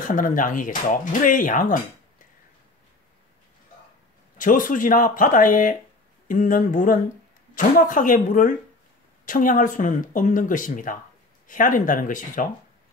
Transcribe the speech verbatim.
하는 양이겠죠. 물의 양은 저수지나 바다에 있는 물은 정확하게 물을 청량할 수는 없는 것입니다. 헤아린다는 것이죠.